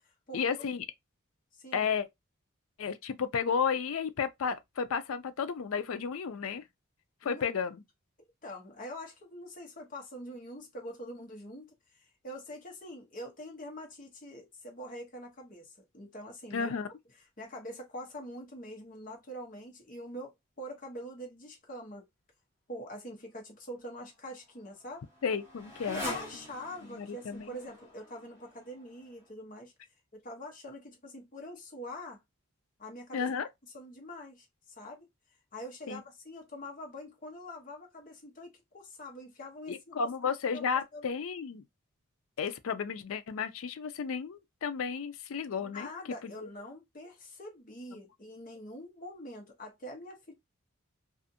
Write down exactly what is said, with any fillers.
E Porque, assim, sim, é, é, tipo, pegou aí e pe- pa- foi passando pra todo mundo. Aí foi de um em um, né? Foi não, pegando. então, aí eu acho que, não sei se foi passando de um em um, se pegou todo mundo junto. Eu sei que, assim, eu tenho dermatite seborreica na cabeça. Então, assim, meu, Aham. minha cabeça coça muito mesmo, naturalmente, e o meu couro cabeludo, ele descama. Pô, assim, fica, tipo, soltando umas casquinhas, sabe? Sei como que E é. eu achava que, Aí assim, por também. exemplo, eu tava indo pra academia e tudo mais, eu tava achando que, tipo assim, por eu suar, a minha cabeça tava Aham. coçando demais, sabe? Aí eu chegava Sim. assim, eu tomava banho, e quando eu lavava a cabeça, então, e que coçava, eu enfiava E esse como negócio você no já coçava tem esse problema de dermatite, você nem também se ligou, né? Que nada, eu podia. não percebi em nenhum momento, até a minha filha.